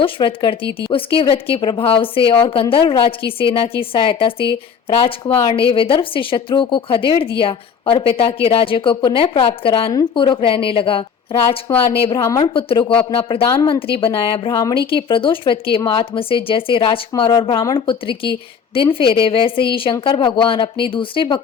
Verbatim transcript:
व्रत करती थी। उसके व्रत के प्रभाव से और गंधर्व राज की सेना की सहायता से राजकुमार ने विदर्भ से शत्रुओं को खदेड़ दिया और पिता के राज्य को पुनः प्राप्त कर आनंद पूर्वक रहने लगा। राजकुमार ने ब्राह्मण पुत्र को अपना प्रधानमंत्री बनाया। ब्राह्मणी के प्रदोष व्रत के महात्म से जैसे राजकुमार और ब्राह्मण पुत्र की दिन फेरे, वैसे ही शंकर भगवान अपनी दूसरे भक्त